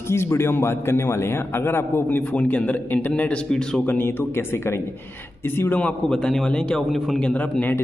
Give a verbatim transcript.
की इस वीडियो में बात करने वाले हैं अगर आपको अपने फ़ोन के अंदर इंटरनेट स्पीड शो करनी है तो कैसे करेंगे। इसी वीडियो में आपको बताने वाले हैं कि आप अपने फ़ोन के अंदर आप नेट